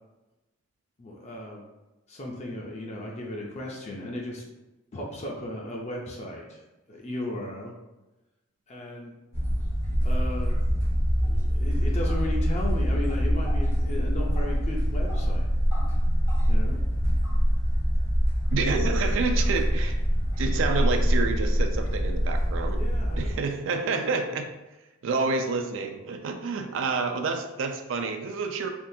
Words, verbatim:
uh, something, uh, you know, I give it a question and it just pops up a, a website a U R L, and uh, it, it doesn't really tell me. I mean, like, it might be a not very good website, you know. It sounded like Siri just said something in the background. Yeah. It's always listening. Uh, well, that's that's funny. This is a cheer.